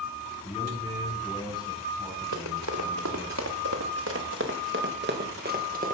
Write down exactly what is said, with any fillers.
The young man glanced at the clock again, then glanced up.